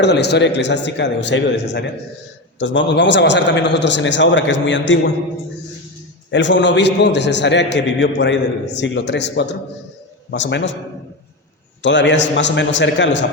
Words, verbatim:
la historia eclesiástica de Eusebio de Cesarea. Entonces vamos, vamos a basar también nosotros en esa obra que es muy antigua. Él fue un obispo de Cesarea que vivió por ahí del siglo tres, cuatro, más o menos. Todavía es más o menos cerca a los